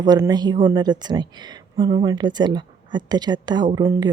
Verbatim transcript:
वरनंही होणारच नाही. म्हणून म्हटलं चला आत्ताच्या आत्ता आवरून घेऊ.